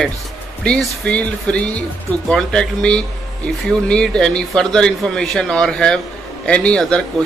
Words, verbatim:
Please feel free to contact me if you need any further information or have any other question.